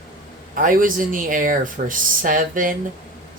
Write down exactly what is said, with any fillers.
I was in the air for seven